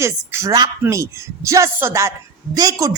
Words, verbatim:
Just trap me just so that they could